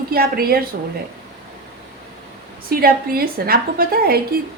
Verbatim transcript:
कि आप rare soul है, सीड ऑफ क्रिएशन। आपको पता है कि